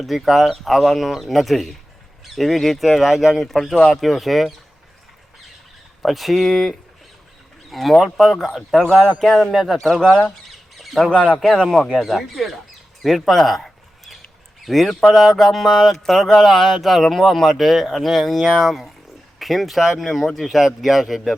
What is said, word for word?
અધિકાર આવવાનો નથી એવી રીતે રાજાને પરચો આપ્યો છે। પછી મોલ પર તરગાળા ક્યાં રમ્યા હતા? તરગાળા તરગાળા ક્યાં રમવા ગયા હતા? વીરપરા વીરપરા ગામમાં તરગાળા આવ્યા હતા રમવા માટે, અને અહીંયા ખીમ સાહેબ ને મોતી સાહેબ ગયા છે બે